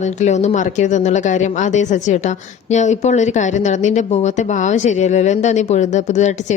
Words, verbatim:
പറഞ്ഞിട്ടില്ല ഒന്നും മറക്കരുത് എന്നുള്ള കാര്യം. അതേ സച്ചേട്ടാ, ഞാൻ ഇപ്പോൾ ഒരു കാര്യം നടന്നു, നിന്റെ മുഖത്തെ ഭാവം ശരിയല്ലല്ലോ, എന്താ നീ പുതുതായിട്ട്